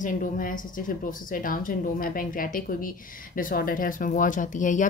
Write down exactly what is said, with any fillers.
syndrome है, cystic fibrosis है, down syndrome है, पैंक्रियाटिक कोई भी डिसऑर्डर है उसमें वो आ जाती है, या